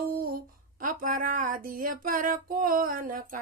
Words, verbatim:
अपराधी पर को न